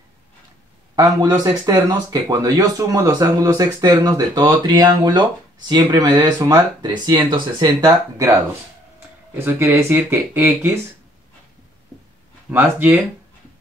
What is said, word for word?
ángulos externos, que cuando yo sumo los ángulos externos de todo triángulo, siempre me debe sumar trescientos sesenta grados. Eso quiere decir que X más Y